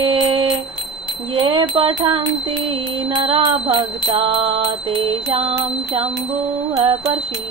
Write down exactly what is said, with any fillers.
ये पठन्ति नरा भक्ता तेषां शम्भुः पर्षि